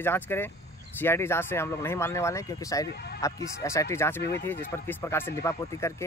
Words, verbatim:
जांच करें। सीआईडी जांच से हम लोग नहीं मानने वाले हैं, क्योंकि शायद आपकी एसआईटी जांच भी हुई थी जिस पर किस प्रकार से लिपापोती करके